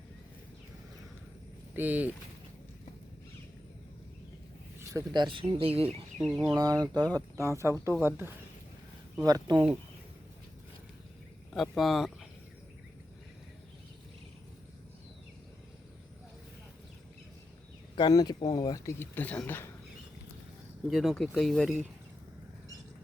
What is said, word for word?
ਤੇ ਸੁਖਦਰਸ਼ਨ ਦੇ ਗੁਣਾਂ ਦਾ ਤਾਂ ਸਭ ਤੋਂ ਵੱਧ ਵਰਤੋਂ ਆਪਾਂ ਕੰਨ 'ਚ ਪਾਉਣ ਵਾਸਤੇ ਕੀਤਾ ਜਾਂਦਾ, ਜਦੋਂ ਕਿ ਕਈ ਵਾਰੀ